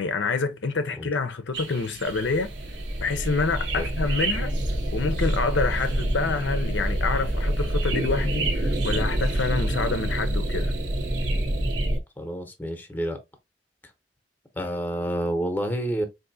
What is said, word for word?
انا عايزك انت تحكي لي عن خطتك المستقبليه، بحيث ان انا افهم منها، وممكن اقدر احدد بقى هل يعني اعرف احط الخطه دي لوحدي ولا هحتاج فعلا مساعده من حد وكده. خلاص ماشي، ليه لأ. آه والله